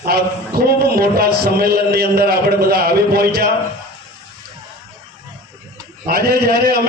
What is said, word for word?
આ ખૂબ મોટા સંમેલનની અંદર આપણે બધા આવી પહોંચ્યા. આજે જ્યારે અમે